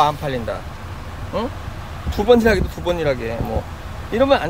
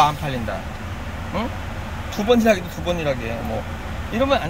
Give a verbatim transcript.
안 팔린다. 응? 두 번 일하기도 두 번 일하게 뭐 이러면 안